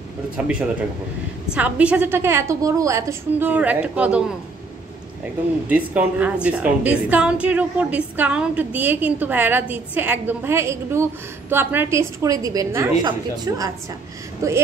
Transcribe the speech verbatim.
ছাব্বিশ হাজার টাকা পড়বে। ছাব্বিশ হাজার টাকা এত বড় এত সুন্দর একটা কদম একদম ডিসকাউন্টের উপর ডিসকাউন্ট ডিসকাউন্টের উপর ডিসকাউন্ট দিয়ে কিন্তু ভাইরা দিচ্ছে একদম। ভাই এগুলো তো আপনারা টেস্ট করে দিবেন না সবকিছু? আচ্ছা, তো